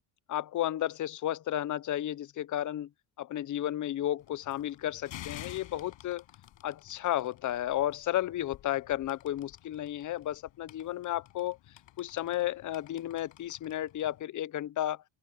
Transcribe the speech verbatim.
आपको अंदर से स्वस्थ रहना चाहिए जिसके कारण अपने जीवन में योग को शामिल कर सकते हैं। ये बहुत अच्छा होता है और सरल भी होता है करना, कोई मुश्किल नहीं है। बस अपना जीवन में आपको कुछ समय अ, दिन में तीस मिनट या फिर एक घंटा